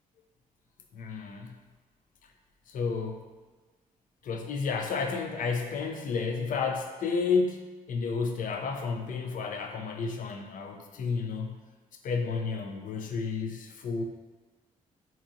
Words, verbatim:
Mm. So it was easier. So I think I spent less. If I had stayed in the hostel, apart from paying for the accommodation, I would still, you know, spend money on groceries, food,